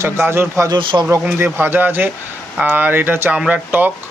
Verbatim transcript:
গাজর ফাজর সব রকম দিয়ে ভাজা আছে। আর এটা হচ্ছে আমড়ার টক,